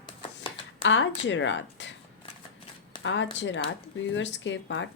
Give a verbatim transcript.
आज रात आज रात व्यूअर्स के पार्ट